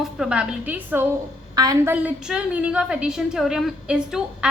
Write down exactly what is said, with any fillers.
of probability. So, and the literal meaning of addition theorem is to